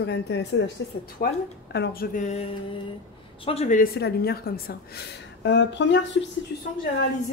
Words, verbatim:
Je serais intéressée d'acheter cette toile. Alors je vais... Je crois que je vais laisser la lumière comme ça. Euh, première substitution que j'ai réalisée.